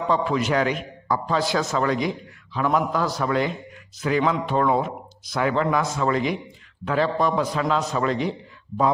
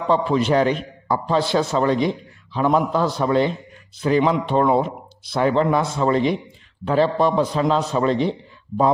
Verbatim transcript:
ಅಪ್ಪ ಪೂಜಾರಿ, ಅಪ್ಪಾಸ್ಯ ಸವಳಗಿ, ಹನುಮಂತ ಸವಳೆ, ಶ್ರೀಮಂತ್ ತೋಣೂರ್, ಸಾಯಿಬಣ್ಣ ಸವಳಗಿ, ದರ್ಯಪ್ಪ ಬಸಣ್ಣ ಸವಳಗಿ,